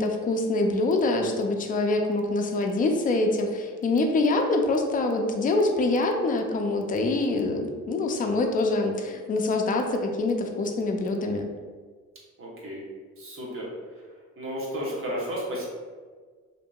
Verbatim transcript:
вкусные блюда, чтобы человек мог насладиться этим. И мне приятно просто вот делать приятное кому-то и ну, самой тоже наслаждаться какими-то вкусными блюдами. Окей, супер. Ну что ж, хорошо, спасибо.